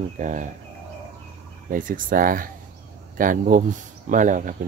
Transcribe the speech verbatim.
ก็ได้ศึกษาการบ่มมาแล้วครับ